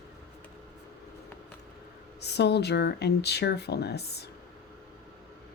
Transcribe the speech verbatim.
soldier and cheerfulness.